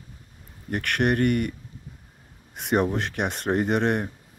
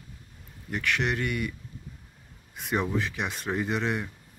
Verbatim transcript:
یک شعری سیاوش کسرایی داره